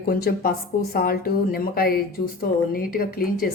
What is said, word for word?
కొంచెం పసుపు, సాల్ట్, నిమ్మకాయ జ్యూస్తో నీట్గా క్లీన్ చేసి